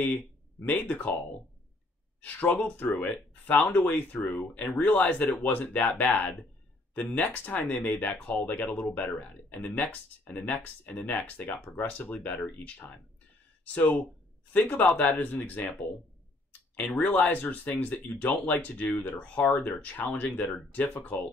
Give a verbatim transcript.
They made the call, struggled through it, found a way through, and realized that it wasn't that bad. The next time they made that call, they got a little better at it. And the next, and the next, and the next, they got progressively better each time. So think about that as an example and realize there's things that you don't like to do that are hard, that are challenging, that are difficult.